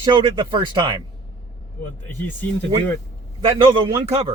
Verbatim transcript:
showed it the first time. Well, he seemed to when, do it. That no, the one cover.